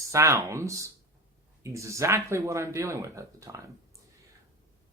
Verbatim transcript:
sounds exactly what I'm dealing with at the time.